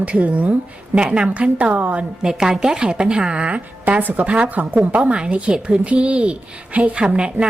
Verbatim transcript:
ถึงแนะนำขั้นตอนในการแก้ไขปัญหาด้านสุขภาพของกลุ่มเป้าหมายในเขตพื้นที่ให้คำแนะน